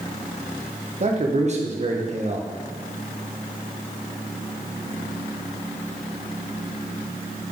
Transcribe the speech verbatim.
Doctor Bruce was very ill.